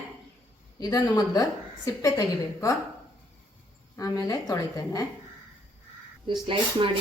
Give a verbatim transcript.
ಇದನ್ನು ಮೊದಲು ಸಿಪ್ಪೆ ತೆಗಿಬೇಕು, ಆಮೇಲೆ ತೊಳಿತೇನೆ. ಇದು ಸ್ಲೈಸ್ ಮಾಡಿ